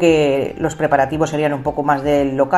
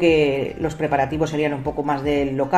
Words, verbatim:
que los preparativos serían un poco más del local.